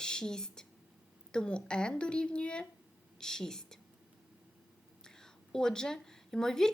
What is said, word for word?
шість. Тому n дорівнює шість. Отже, ймовірність